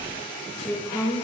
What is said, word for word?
Two pounds.